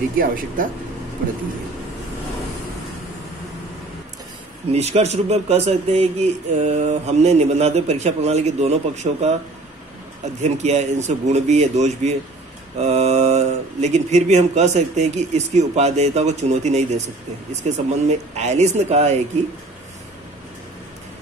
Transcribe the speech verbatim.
की आवश्यकता पड़ती है। निष्कर्ष रूप में कह सकते हैं कि आ, हमने निबंधात्मक परीक्षा प्रणाली के दोनों पक्षों का अध्ययन किया है, इनसे गुण भी है, दोष भी है, आ, लेकिन फिर भी हम कह सकते हैं कि इसकी उपादेयता को चुनौती नहीं दे सकते। इसके संबंध में एलिस ने कहा है कि